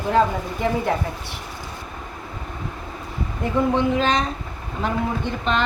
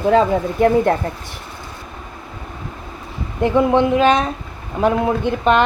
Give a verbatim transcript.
করে আপনাদেরকে আমি দেখাচ্ছি। দেখুন বন্ধুরা, আমার মুরগির পা